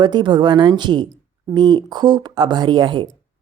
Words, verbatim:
गणपती भगवानांची मी खूप आभारी आहे.